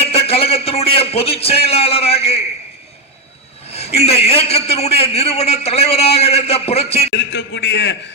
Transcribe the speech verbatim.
கழகத்தினுடைய பொதுச் செயலாளராக இந்த இயக்கத்தினுடைய நிறுவன தலைவராக இருந்த புரட்சி இருக்கக்கூடிய